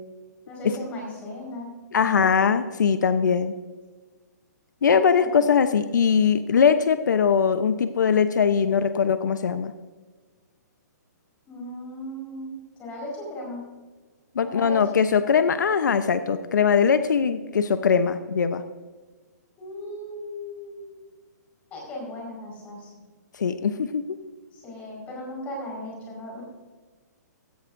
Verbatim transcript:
Es ajá, sí, también. Lleva varias cosas así, y leche, pero un tipo de leche ahí, no recuerdo cómo se llama. Por no, no, queso crema, ajá, exacto, crema de leche y queso crema lleva. Sí.